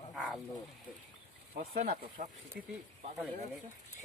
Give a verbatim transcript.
আলো হচ্ছে না তো, সব স্মৃতি পাগল হয়ে যাচ্ছে।